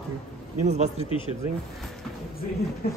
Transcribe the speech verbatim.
Минус двадцать три тысячи, дзынь.